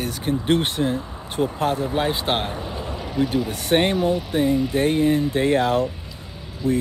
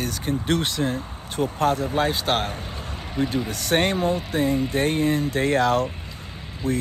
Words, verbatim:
is conducive to a positive lifestyle. We do the same old thing day in, day out.